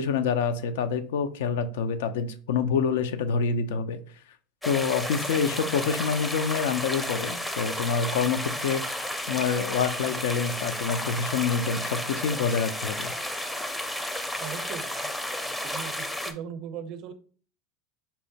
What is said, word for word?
শোনা যারা আছে তাদেরকেও খেয়াল রাখতে হবে। তাদের কোনো ভুল হলে সেটা ধরিয়ে দিতে হবে। তো অফিসে এইসব প্রফেশনালিজমের আন্ডারেই পড়ে। তো তোমার কর্মক্ষেত্রে তোমার ওয়ার্ক লাইফ ব্যালেন্স আর তোমার প্রফেশনালিজম সব কিছুই বজায় রাখতে হবে। অবশ্যই যখন উপর পর্যায়ে চলে